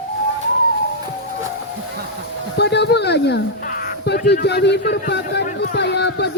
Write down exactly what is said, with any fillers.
Pada mulanya, baju Jawi merupakan upaya bagi